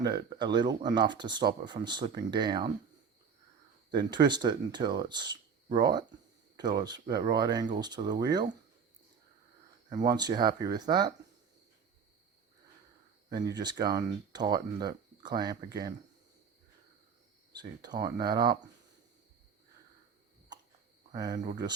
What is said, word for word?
it a little, enough to stop it from slipping down. Then twist it until it's right, till it's at right angles to the wheel. And once you're happy with that, then you just go and tighten the clamp again. So you tighten that up, and we'll just